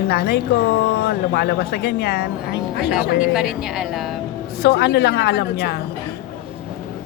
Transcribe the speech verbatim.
Nanay ko, lumalabas na ganyan. Ay, hindi pa siya. Hindi pa rin niya alam. So, ano lang ang alam niya?